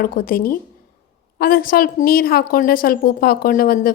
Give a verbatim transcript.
ಮಾಡ್ಕೋತೀನಿ. ಅದಕ್ಕೆ ಸ್ವಲ್ಪ ನೀರು ಹಾಕ್ಕೊಂಡೆ ಸ್ವಲ್ಪ ಉಪ್ಪು ಹಾಕ್ಕೊಂಡೆ ಒಂದು